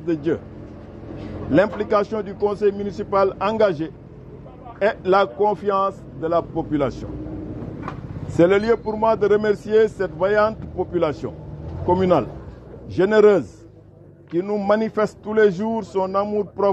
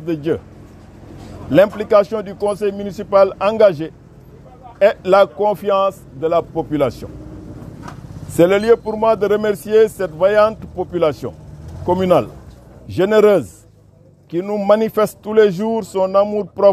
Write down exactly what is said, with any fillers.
de Dieu. L'implication du conseil municipal engagé est la confiance de la population. C'est le lieu pour moi de remercier cette vaillante population communale, généreuse, qui nous manifeste tous les jours son amour profond